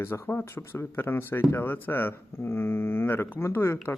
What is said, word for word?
захват, щоб собі переносити, але це не рекомендую так.